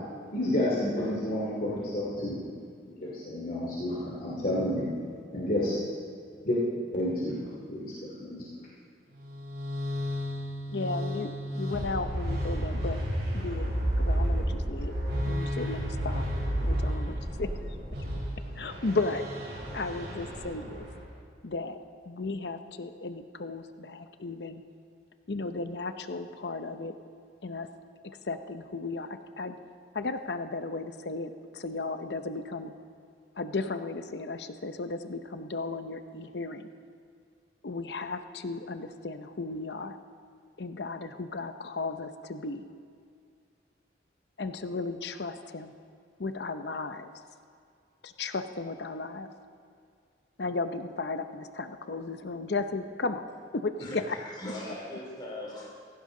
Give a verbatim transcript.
He's got some things going for himself too. Just to be honest with you, I'm telling you. And guess, get into this. Yeah, you, you went out when you said that, but you, because I don't know what you said. When you said next stop, which I don't know what you said. But I would just say this, that we have to, and it goes back even, you know, the natural part of it in us accepting who we are. I, I, I got to find a better way to say it so y'all, it doesn't become, a different way to say it, I should say, so it doesn't become dull on your hearing. We have to understand who we are in God and who God calls us to be, and to really trust Him with our lives, to trust Him with our lives. Now y'all getting fired up and it's time to close this room. Jesse, come on, what you got? It's, uh,